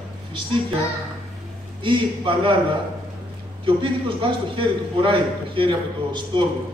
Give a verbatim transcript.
φιστίκια ή μπανάνα, και ο πίθηκος βάζει το χέρι του, χωράει το χέρι από το στόμιο